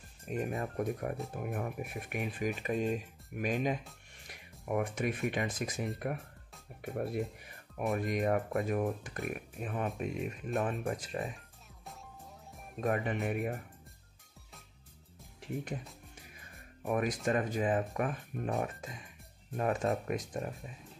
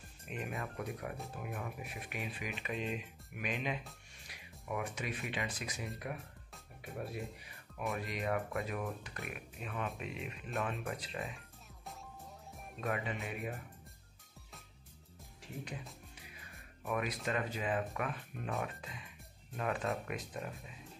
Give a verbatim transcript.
ये मैं आपको दिखा देता हूँ। यहाँ पे फिफ्टीन फीट का ये मेन है और three feet and six inch का आपके पास ये, और ये आपका जो तकरीबन यहाँ पे ये लॉन बच रहा है, गार्डन एरिया, ठीक है। और इस तरफ जो है आपका नॉर्थ है, नॉर्थ आपका इस तरफ है।